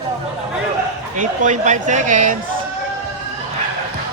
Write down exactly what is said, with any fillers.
eight point five seconds.